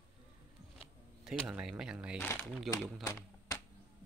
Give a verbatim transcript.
Thiếu thằng này mấy thằng này cũng vô dụng thôi.